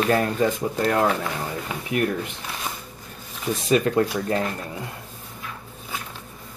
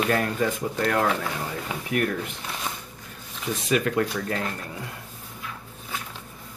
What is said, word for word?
games, that's what they are now. They're computers specifically for gaming.